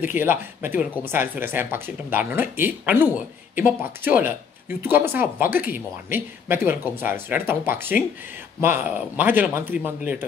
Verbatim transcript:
කියලා මැතිවරණ කොමසාරිස්වරයා සෑම පක්ෂයකටම දාන්නවනේ. ඒ අනුව එම පක්ෂවල යුතුයකම සහ වගකීම වන්නේ මැතිවරණ කොමසාරිස්වරයාට තම පක්ෂයෙන් මහජන මන්ත්‍රී මණ්ඩලයට